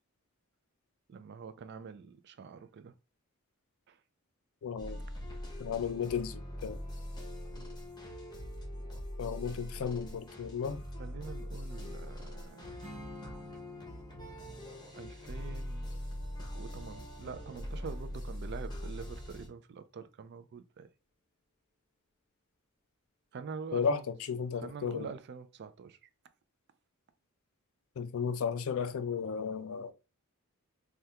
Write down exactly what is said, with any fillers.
لما هو كان عامل شعره كده. آه، كان عامل ميتلز وبتاع. آه، ممكن تخمن برضه والله. خلينا نقول ألفين وتمنتاشر، لا تمنتاشر برضه كان بيلعب الليفر تقريبا في الأبطال، كان موجود باقي. خلينا نقول براحتك، شوف أنت خلينا هتختار نقول إيه. ألفين وتسعتاشر. ألفين وتسعتاشر آخر آه،